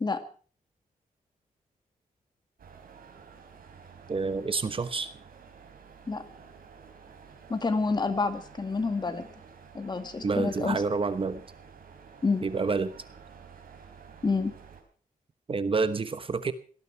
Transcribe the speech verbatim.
لا. آه، اسم شخص. لا، ما كانوا أربعة بس كان منهم بلد. يلا غششت بلد، لك يبقى حاجة أوسط. رابعة بلد. امم يبقى بلد. امم البلد دي في أفريقيا.